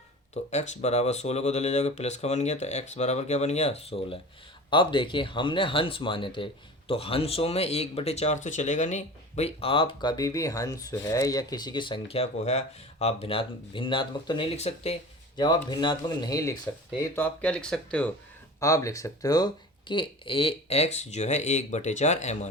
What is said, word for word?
तो x बराबर सोलह को उधर ले जाओगे प्लस का बन गया, तो x बराबर क्या बन गया सोलह। अब देखिए हमने हंस माने थे, तो हंसों में एक बटे चार तो चलेगा नहीं भाई। आप कभी भी हंस है या किसी की संख्या को है आप भिन्नात्मक भिन्नात्मक तो नहीं लिख सकते। जब आप भिन्नात्मक नहीं लिख सकते तो आप क्या लिख सकते हो, आप लिख सकते हो कि ए एक्स जो है एक बटे चार एम